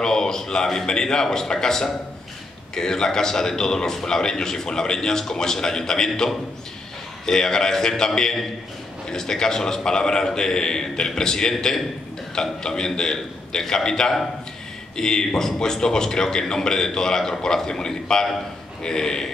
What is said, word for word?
Daros la bienvenida a vuestra casa, que es la casa de todos los fuenlabreños y fuenlabreñas, como es el Ayuntamiento. Eh, agradecer también, en este caso, las palabras de, del presidente, también del, del capitán, y por supuesto, pues creo que en nombre de toda la corporación municipal, eh,